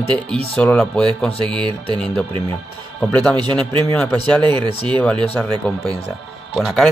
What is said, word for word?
y solo la puedes conseguir teniendo premium. Completa misiones premium especiales y recibe valiosas recompensas. Bueno, acá